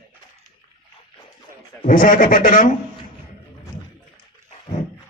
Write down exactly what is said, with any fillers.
Visakhapatnam